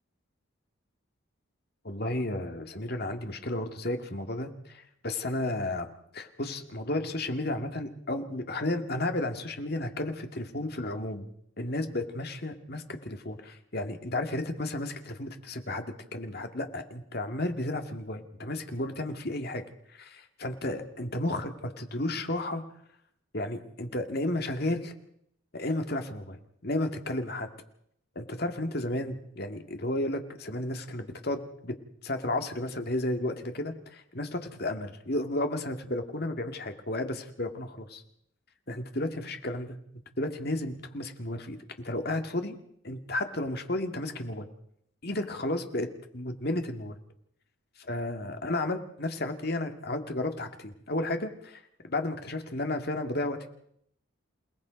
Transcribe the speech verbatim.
والله يا سمير، انا عندي مشكله برضه زيك في الموضوع ده. بس انا بص، موضوع السوشيال ميديا عامه، او حاليا انا هبعد عن السوشيال ميديا، انا هتكلم في التليفون في العموم. الناس بقت ماشيه ماسكه التليفون. يعني انت عارف، يا ريتك مثلا ماسك التليفون بتتصل بحد، بتتكلم بحد، لا انت عمال بتلعب في الموبايل، انت ماسك الموبايل بتعمل فيه اي حاجه. فانت انت مخك ما بتدلوش راحه. يعني انت يا اما شغال، يا اما بتلعب في الموبايل، يا اما بتتكلم مع حد. انت تعرف ان انت زمان، يعني اللي هو يقول لك زمان الناس كانت بتقعد بت- ساعه العصر مثلا، اللي هي زي الوقت ده كده، الناس تقعد تتامل، يقعد مثلا في البلكونه ما بيعملش حاجه، هو قاعد بس في البلكونه وخلاص. لا، انت دلوقتي مفيش الكلام ده، انت دلوقتي لازم تكون ماسك الموبايل في ايدك. انت لو قاعد فاضي، انت حتى لو مش فاضي انت ماسك الموبايل. ايدك خلاص بقت مدمنه الموبايل. فانا عملت نفسي، عملت ايه؟ انا عملت جربت حاجتين. اول حاجه، بعد ما اكتشفت ان انا فعلا بضيع وقت